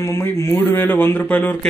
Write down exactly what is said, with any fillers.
మూడు వేలు వంద రూపాయల వరకు